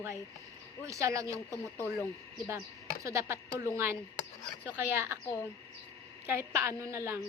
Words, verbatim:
o isa lang yung tumutulong, di ba? So dapat tulungan. So kaya ako kahit paano na lang